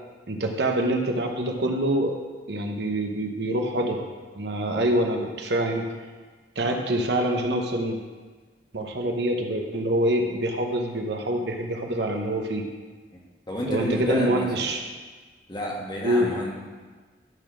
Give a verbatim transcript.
انت التعب اللي انت تعبته ده كله يعني بي- بي- بيروح هدر. انا ايوه انا كنت فاهم، تعبت فعلا عشان اوصل المرحله ديت، وبقيت اللي هو ايه بيحافظ، بيبقى حافظ، بيحب يحافظ على اللي هو فيه. طب انت طب انت كده بالنسبه لك مثلا، موحش. لا بناء قول. عن